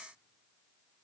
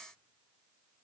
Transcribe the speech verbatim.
(no speech)